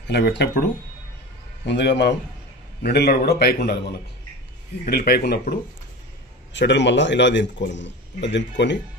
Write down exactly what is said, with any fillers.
ఇలా పెట్టినప్పుడు ముందుగా మనం నిడిల్ కూడా పైకి ఉండాలి. మనకు నిడిల్ పైకి ఉన్నప్పుడు షటిల్ మళ్ళీ ఇలా దింపుకోవాలి. మనం ఇలా దింపుకొని